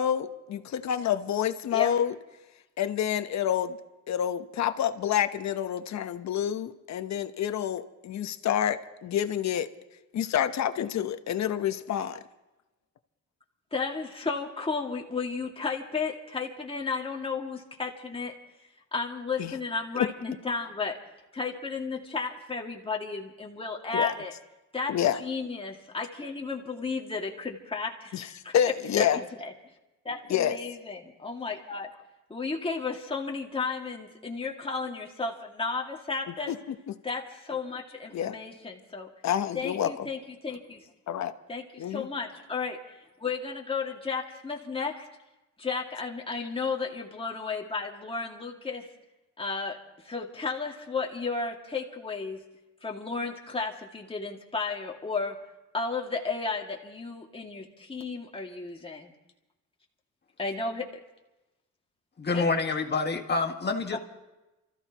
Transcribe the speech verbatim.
you click on the voice mode, yep. and then it'll it'll pop up black, and then it'll turn blue, and then it'll you start giving it, you start talking to it, and it'll respond. That is so cool. Will you type it? Type it in. I don't know who's catching it. I'm listening. I'm writing it down, but type it in the chat for everybody, and, and we'll add yes. it. That's yeah. genius. I can't even believe that it could practice. yes. That's yes. amazing. Oh my God. Well, you gave us so many diamonds, and you're calling yourself a novice at this. That's so much information. Yeah. So uh-huh. thank you're you, welcome. thank you, thank you. All right. Thank you mm-hmm. so much. All right. We're going to go to Jack Smith next. Jack, I, I know that you're blown away by Lauren Lucas. Uh, so tell us what your takeaways from Lauren's class, if you did Inspire, or all of the A I that you and your team are using. I know. Good morning, everybody. Um, let me just